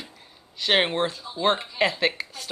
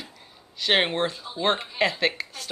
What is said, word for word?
sharing work, work ethic stories.